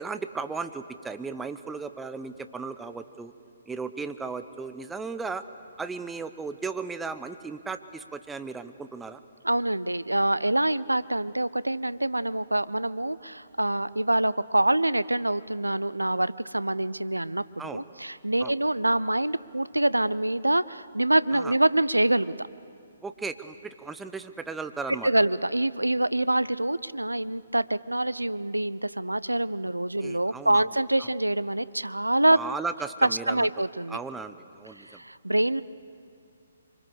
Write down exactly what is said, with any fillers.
ఎలాంటి ప్రభావం చూపిచ్చాయి? మీరు మైండ్‌ఫుల్‌గా ప్రారంభించే పనులు కావచ్చు, మీ రొటీన్ కావచ్చు, నిజంగా అవి మీ యొక్క ఉద్యోగం మీద మంచి ఇంపాక్ట్ తీసుకొచ్చాయని మీరు అనుకుంటున్నారా? అవునండి. ఆహ్, ఎలా ఇంపాక్ట్ అంటే ఒకటేంటంటే మనం ఒక మనము ఆహ్, ఇవాళ ఒక కాల్ నేను అటెండ్ అవుతున్నాను నా వర్క్‌కి సంబంధించింది అన్నప్పుడు, అవును. అవును. నేను నా మైండ్ పూర్తిగా దాని మీద నిమగ్నం ఆ! నిమగ్నం చేయగలుగుతా. ఓకే. Complete concentration పెట్టగలుగుతారనమాట. పెట్టగలుగుతా. ఇవ్ ఇవ ఇవాల్టి రోజున ఇంత టెక్నాలజీ ఉండి, ఇంత సమాచారం ఉన్న ఏ రోజుల్లో అవునవును. అవును. కాన్సంట్రేషన్ చేయడం అనేది చాలా చాలా కష్టం మీరన్నట్టు. కష్టమైపోతుంది. అవునా అండి. అవును నిజం. బ్రెయిన్